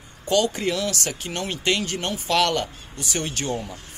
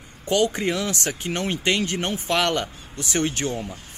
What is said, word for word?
Qual criança que não entende e não fala o seu idioma?